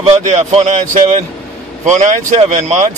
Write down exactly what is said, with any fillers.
About there, four nine seven, four nine seven, man.